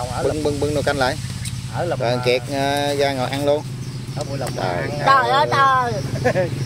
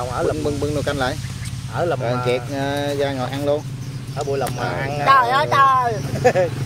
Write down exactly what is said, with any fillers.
Bưng bưng bưng nồi canh lại. Rồi Kiệt uh, ra ngồi ăn luôn. Ở Bụi Lòng mà ăn. Trời ơi trời.